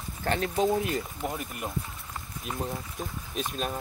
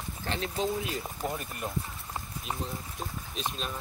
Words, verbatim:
Kat ni bawah dia. Bawah dia telur. lima ratus, eh sembilan ratus.